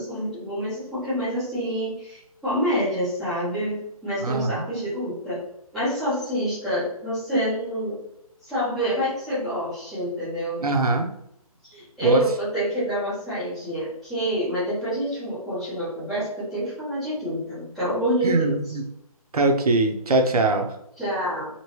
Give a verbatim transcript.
sou muito bom, mas o foco é mais, assim, comédia, sabe. Mas tem uns Aham. arcos de luta. Mas só assista, você não sabe, vai que você goste, entendeu. Aham. Eu Gosto. vou ter que dar uma saidinha aqui, mas depois a gente continua a conversa, porque eu tenho que falar de luta, pelo amor de Deus. Tá ok. Tchau, tchau. Tchau.